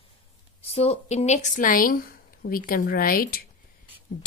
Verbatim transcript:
So in next line we can write